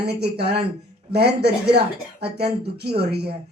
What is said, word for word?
के कारण बहन दरिद्रा अत्यंत दुखी हो रही है।